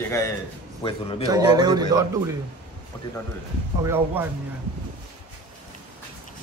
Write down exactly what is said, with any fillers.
cái quên rồi bây giờ cái này đón đủ đi. Ok đón đủ. Ở bên ông qua nhiều.